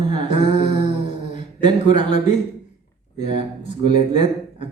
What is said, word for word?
Nah, dan kurang lebih ya gue lihat-lihat